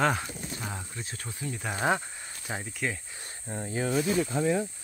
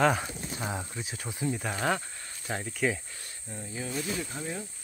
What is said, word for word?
아, 자, 그렇죠. 좋습니다. 자, 이렇게 어, 어디를 가면